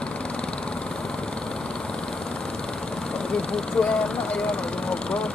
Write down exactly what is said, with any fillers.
Ini bucu enak ya, nak ngobrol.